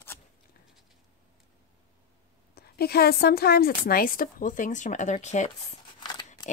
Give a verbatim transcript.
Because sometimes it's nice to pull things from other kits